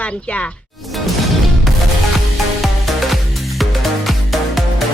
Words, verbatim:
ปันจ้ะ